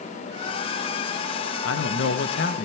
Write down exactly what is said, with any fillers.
I don't know what's happening.